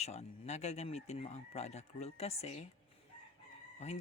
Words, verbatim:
na gagamitin mo ang product rule kasi o hindi